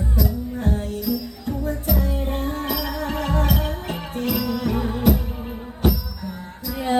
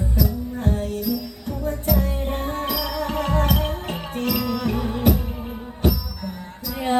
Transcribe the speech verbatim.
ทำไมหัวใจรักจริงอย่า